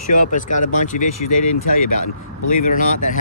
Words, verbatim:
show up, it's got a bunch of issues they didn't tell you about. And believe it or not, that